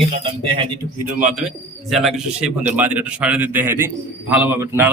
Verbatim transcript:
আমি দেখাই দিই একটু ভিডিওর মাধ্যমে যে এলাকা সেই বন্ধুর মাদিরাটা সরাই দিয়ে দেখাই দিই ভালোভাবে